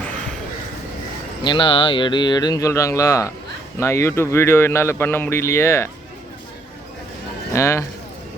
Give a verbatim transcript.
ஏன்னா எடு எடுன்னு சொல்கிறாங்களா? நான் யூடியூப் வீடியோ என்னால் பண்ண முடியலையே. ஆ